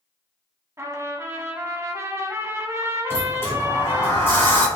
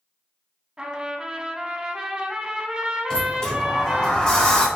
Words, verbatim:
(no speech)